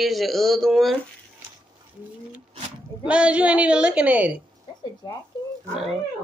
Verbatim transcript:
Here's your other one. Mm-hmm. Man, you ain't even looking at it. That's a jacket? No.